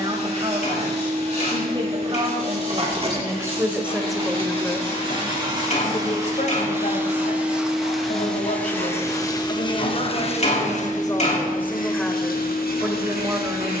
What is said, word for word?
Now for calabash. Include the carved intellect and an exquisite sense of old growth. With the extravagant aesthetics and intellectualism of a man not necessarily to dissolve on a single hazard what has been won or